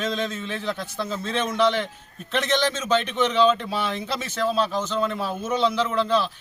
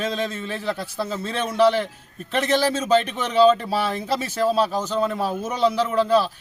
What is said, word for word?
లేదు ఈ విలేజ్లో ఖచ్చితంగా మీరే ఉండాలి, ఇక్కడికి వెళ్ళే మీరు బయటకు పోయారు కాబట్టి మా ఇంకా మీ సేవ మాకు అవసరమని మా ఊరోళ్ళందరూ కూడా